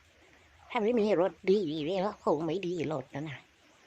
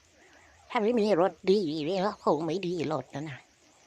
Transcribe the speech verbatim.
ถ้าไม่มีรถดีแล้วคงไม่ดีรถนะนะ